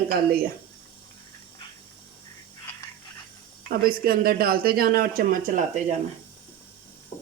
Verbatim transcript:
कर लिया। अब इसके अंदर डालते जाना और चम्मच चलाते जाना।